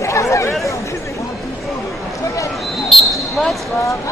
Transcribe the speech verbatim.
Much love.